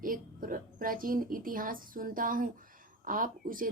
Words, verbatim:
एक प्राचीन इतिहास सुनता हूँ, आप उसे